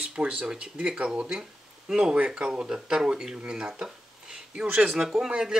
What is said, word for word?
использовать две колоды. Новая колода Таро Иллюминатов и уже знакомые для